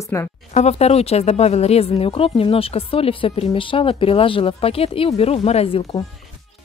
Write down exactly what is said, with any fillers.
вкусно. А во вторую часть добавила резанный укроп, немножко соли, все перемешала, переложила в пакет и уберу в морозилку.